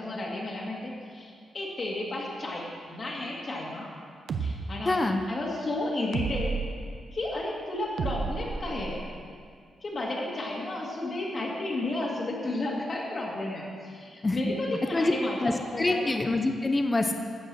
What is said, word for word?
समोर आली. मला म्हणते, "ए तेरे पास चायना है चायना?" आणि हां. आय वॉज सो इरिटेट, की अरे तुला प्रॉब्लेम काय आहे? की माझ्याकडे चायना असू दे, नाहीतर इंडिया असू दे, तुला काय प्रॉब्लेम आहे? मेरे को दिखा म्हणजे आणि माझ्या मस्करी केली म्हणजे त्यांनी मस्क